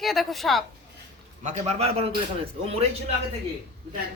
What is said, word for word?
কে দেখো সাপ মাকে বারবার বারণ করে খাবে ও মরেই ছিল আগে থেকে।